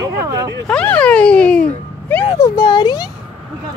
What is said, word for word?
Hello. Hi. Hey, little buddy.